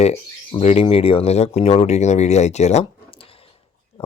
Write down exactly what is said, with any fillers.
Breeding video എന്ന് വെച്ചാൽ കുഞ്ഞോടുകൂടിയിരിക്കുന്ന video അയച്ചു തരാം.